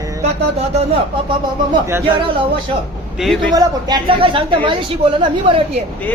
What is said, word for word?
याला लावा मी तुम्हाला त्याचा काय सांगता माझ्याशी बोला ना, मी मराठी आहे.